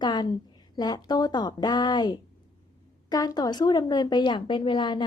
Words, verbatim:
กันและโต้ตอบได้การต่อสู้ดำเนินไปอย่างเป็นเวลานาน